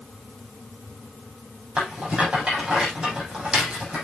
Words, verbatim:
(no speech)